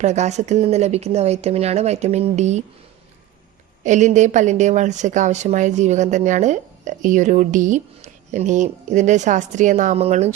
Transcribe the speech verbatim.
പ്രകാശത്തിൽ നിന്ന് ലഭിക്കുന്ന വൈറ്റമിനാണ് വൈറ്റമിൻ ഡി. എല്ലിൻ്റെയും പല്ലിൻ്റെയും വളർച്ചയ്ക്ക് ആവശ്യമായ ജീവകം തന്നെയാണ് ഈ ഒരു ഡി. ഇനി ഇതിൻ്റെ ശാസ്ത്രീയ നാമങ്ങളും